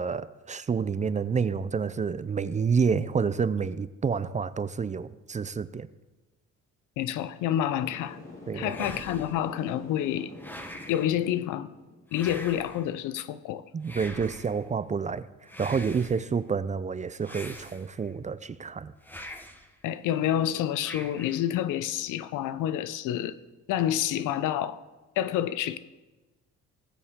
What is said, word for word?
呃书里面的内容真的是每一页或者是每一段话都是有知识点。没错，要慢慢看，对的。太快看的话可能会有一些地方理解不了，或者是错过。对，就消化不来。然后有一些书本呢，我也是会重复的去看。哎，有没有什么书你是特别喜欢，或者是让你喜欢到要特别去